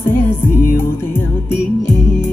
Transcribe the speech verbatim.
sẽ dịu theo tiếng em.